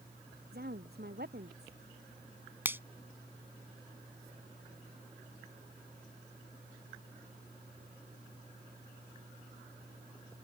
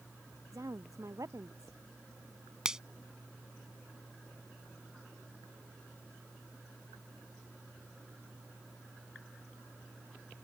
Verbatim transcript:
Zounds, my weapons.